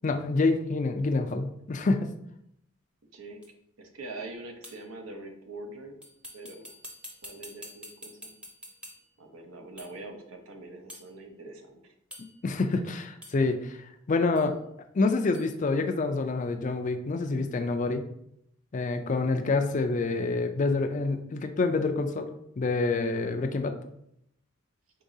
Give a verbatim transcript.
No, Jake Gyllen- Gyllenhaal. Jake. Es que hay una que se llama The Reporter, pero sale de otra cosa. A ver, la, la voy a buscar también, esa suena interesante. Sí. Bueno, no sé si has visto, ya que estábamos hablando de John Wick, no sé si viste Nobody, eh, con el que hace de Better, el, el que actúa en Better Call Saul, de Breaking Bad.